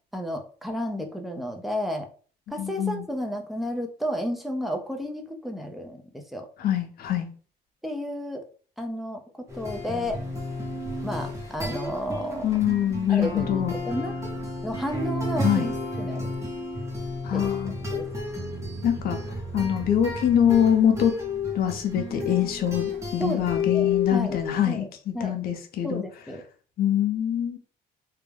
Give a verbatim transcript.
あの絡んでくるので、活性酸素がなくなると炎症が起こりにくくなるんですよ。はいはい。っていうあのことで、まああのアレルギーとかの反応が起こりにくくなるっていうことです。なんかあの病気の元はすべて炎症が原因だみたいな、はい、はい、聞いたんですけど、はい、そうです。うーん